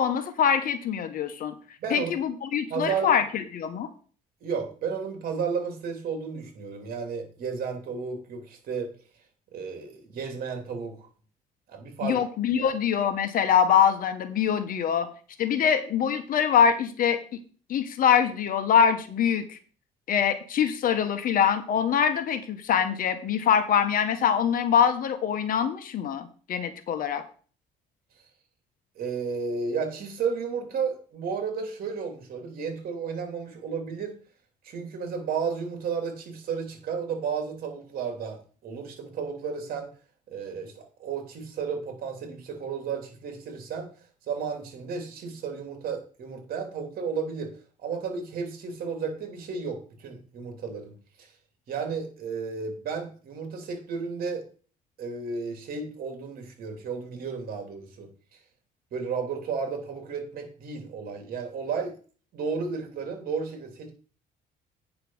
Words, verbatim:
olması fark etmiyor diyorsun. Ben Peki bu onun boyutları pazar fark ediyor mu? yok. Ben onun bir pazarlama stratejisi olduğunu düşünüyorum. Yani gezen tavuk yok işte e, gezmeyen tavuk. Yani bir fark Yok biyo diyor mesela, bazılarında biyo diyor. İşte bir de boyutları var. İşte X large diyor, large büyük, e, çift sarılı filan. Onlarda peki sence bir fark var mı? Yani mesela onların bazıları oynanmış mı genetik olarak? Ee, ya çift sarılı yumurta bu arada şöyle olmuş olabilir. Genetik olarak oynanmamış olabilir. Çünkü mesela bazı yumurtalarda çift sarı çıkar. O da bazı tavuklarda olur. İşte bu tavukları sen e, işte o çift sarı potansiyeli yüksek horozlar çiftleştirirsen zaman içinde çift sarı yumurta yumurtlayan tavuklar olabilir. Ama tabii ki hepsi çift sarı olacak diye bir şey yok bütün yumurtaların. Yani e, ben yumurta sektöründe e, şey olduğunu düşünüyorum. Şey olduğunu biliyorum daha doğrusu. Böyle laboratuvarda tavuk üretmek değil olay. Yani olay doğru ırkların doğru şekilde